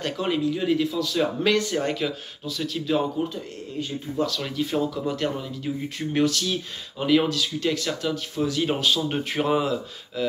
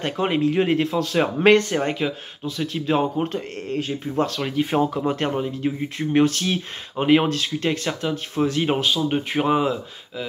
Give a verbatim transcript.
attaquants, les milieux, les défenseurs. Mais c'est vrai que dans ce type de rencontre, et j'ai pu le voir sur les différents commentaires dans les vidéos YouTube, mais aussi en ayant discuté avec certains tifosi dans le centre de Turin, euh,